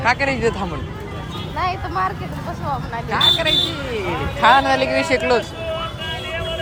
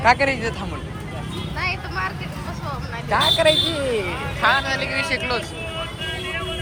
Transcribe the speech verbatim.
का करायची थांबून? नाही तर मार्केट कसं काय करायची? खाण झाले की मी शिकलोच.